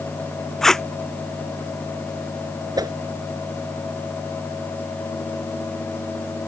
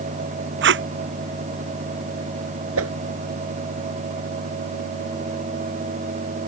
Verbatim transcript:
(no speech)